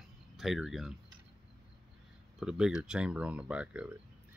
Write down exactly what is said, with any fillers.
tater gun. Put a bigger chamber on the back of it.